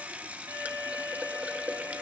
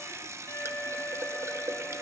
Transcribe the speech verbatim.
(no speech)